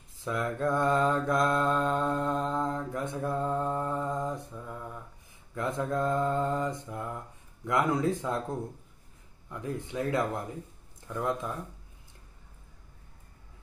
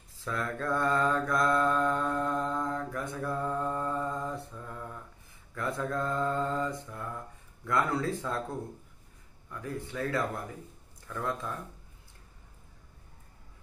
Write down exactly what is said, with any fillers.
sa ga ga ga sa ga sa ga sa ga sa గా నుండి సాకు అది స్లైడ్ అవ్వాలి. తర్వాత